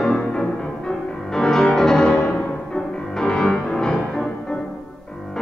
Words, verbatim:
(no speech)